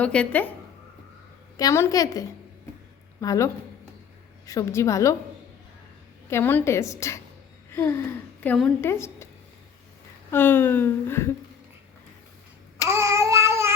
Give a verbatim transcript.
খেতে কেমন খেতে ভালো সবজি ভালো কেমন টেস্ট কেমন টেস্ট